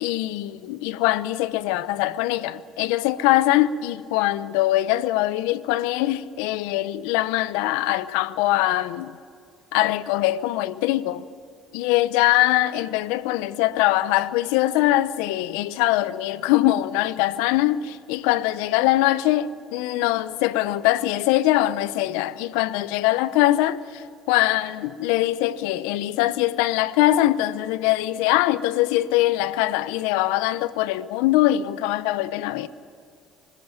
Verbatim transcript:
y, y Juan dice que se va a casar con ella. Ellos se casan y cuando ella se va a vivir con él, él la manda al campo a, a recoger como el trigo. Y ella, en vez de ponerse a trabajar juiciosa, se echa a dormir como una holgazana y cuando llega la noche no se pregunta si es ella o no es ella. Y cuando llega a la casa, Juan le dice que Elisa sí está en la casa, entonces ella dice, ah, entonces sí estoy en la casa y se va vagando por el mundo y nunca más la vuelven a ver.